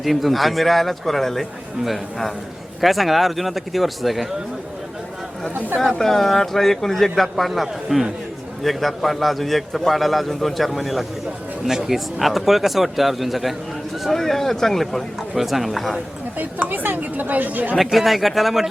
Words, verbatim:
Team तुमची आम्ही राहायलाच कोराळ्याला आहे. बरं हां काय सांगा अर्जुन आता किती वर्षाचा काय? अजून काय आता अठरा एकोणीस एक दात पाडला आता. एक दात पाडला अजून एक तर पाडायला अजून दोन चार महिने लागतील. नक्कीच. आता पळ कसं वाटतं अर्जुनचं काय? चांगले पळ पळ चांगलं. हां तुम्ही सांगितलं पाहिजे. नक्कीच नाही गटाला म्हटलं